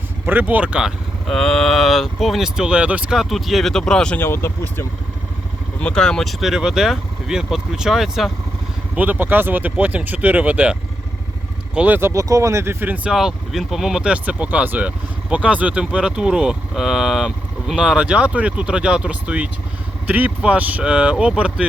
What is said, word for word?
Приборка е, повністю ледовська. Тут є відображення, от, допустим, вмикаємо чотири ве де, він підключається, буде показувати потім чотири ве де. Коли заблокований диференціал, він, по-моєму, теж це показує. Показує температуру е, на радіаторі, тут радіатор стоїть, тріп ваш, е, оберти,